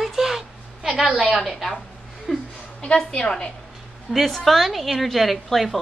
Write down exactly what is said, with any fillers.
I got lay on it now. I got sit on it. This fun, energetic, playful